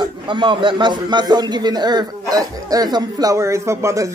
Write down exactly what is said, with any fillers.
My mom, my, my son giving her, uh, her some flowers for Mother's